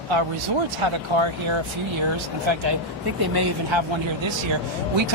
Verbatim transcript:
Uh, Resorts had a car here a few years. In fact, I think they may even have one here this year. We